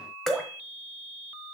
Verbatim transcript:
(no speech)